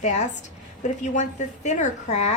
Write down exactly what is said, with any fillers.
best. But if you want the thinner craft,